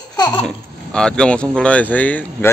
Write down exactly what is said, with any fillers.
आज का मौसम थोड़ा ऐसा ही